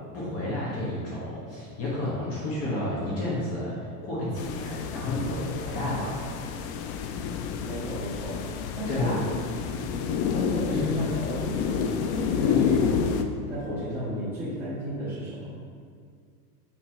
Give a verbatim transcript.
不回来这一种，也可能出去了一阵子，过个几年，然后你就回来了。对啊。在火箭上，你最担心的是什么？